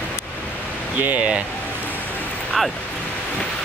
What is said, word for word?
Yeah. Oh.